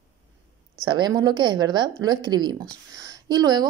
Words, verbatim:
Sabemos lo que es, ¿verdad? Lo escribimos. Y luego